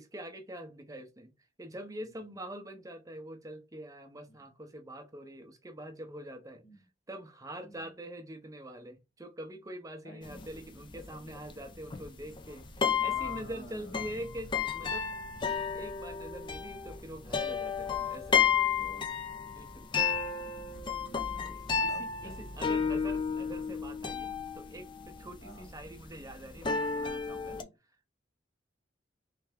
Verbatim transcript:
इसके आगे क्या दिखाया उसने, कि जब ये सब माहौल बन जाता है, वो चल के आया, मस्त आंखों से बात हो रही है, उसके बाद जब हो जाता है तब हार जाते हैं जीतने वाले, जो कभी कोई बाजी नहीं हारते, लेकिन उनके सामने हार जाते हैं। उनको देख के ऐसी नजर चलती है कि मतलब एक बार नजर मिली तो फिर वो खाने लग जाते हैं। ऐसा इसी अगर नजर नजर से बात आई तो एक छोटी सी शायरी मुझे याद आ रही है, मैं सुनाना चाहूंगा।